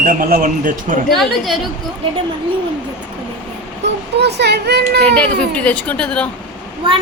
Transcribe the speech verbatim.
అంటే మళ్ళీ వన్ తెచ్చుకోరా మళ్ళీ వన్ తెచ్చుకోలేదు టూ సెవెన్ ఫిఫ్టీ తెచ్చుకుంటుందిరా